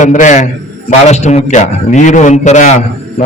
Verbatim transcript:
ಅಂದ್ರೆ ಬಹಳಷ್ಟು ಮುಖ್ಯ. ನೀರು ಒಂಥರ